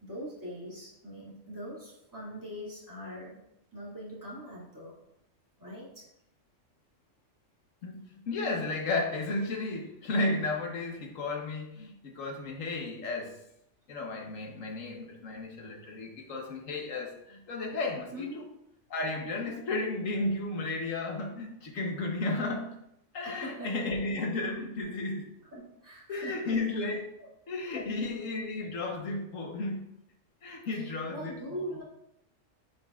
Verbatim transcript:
Those days, I mean, those fun days are not going to come back though, right? Yes, like uh, essentially, like nowadays he call me, he calls me hey S. You know my my, my name is my initial letter. He, he calls me hey S. He goes like, hey mosquito, Mm-hmm. are you done spreading dengue, malaria, chikungunya, any other disease? He's like he, he, he drops the phone. He drops the Well, do you phone.